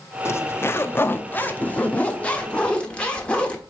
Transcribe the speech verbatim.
(no speech)